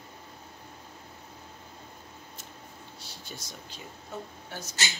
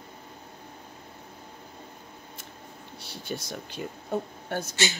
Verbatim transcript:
She's just so cute. Oh, that's good.